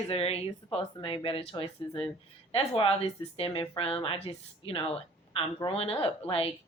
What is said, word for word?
and you're supposed to make better choices. And that's where all this is stemming from. I just, you know, I'm growing up. Like,